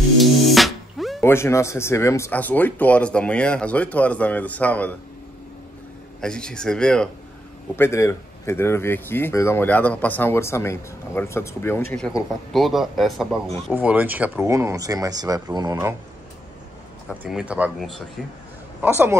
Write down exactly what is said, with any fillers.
Hoje nós recebemos às oito horas da manhã, às oito horas da manhã do sábado, a gente recebeu o pedreiro. O pedreiro veio aqui, veio dar uma olhada para passar um orçamento. Agora a gente precisa descobrir onde que a gente vai colocar toda essa bagunça. O volante que é pro Uno, não sei mais se vai pro Uno ou não. Ah, tem muita bagunça aqui. Nossa, amor.